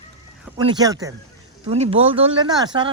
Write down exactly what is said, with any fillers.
উনি খেলতেন, তো উনি বল ধরলে না সারা